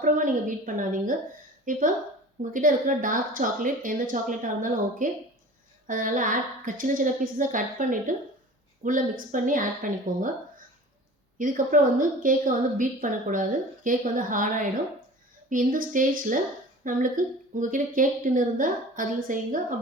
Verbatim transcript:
அப்புறமா நீங்கள் பீட் பண்ணாதீங்க. இப்போ உங்ககிட்ட இருக்கிற டார்க் சாக்லேட் எந்த சாக்லேட்டாக இருந்தாலும் ஓகே, அதனால் ஆட் சின்ன சின்ன பீஸஸாக கட் பண்ணிவிட்டு உள்ளே மிக்ஸ் பண்ணி ஆட் பண்ணிக்கோங்க. இதுக்கப்புறம் வந்து கேக்கை வந்து பீட் பண்ணக்கூடாது, கேக் வந்து ஹார்டாகிடும். இந்த ஸ்டேஜில் நம்மளுக்கு உங்கள்கிட்ட கேக் டின் இருந்தால் அதில் செய்யுங்க.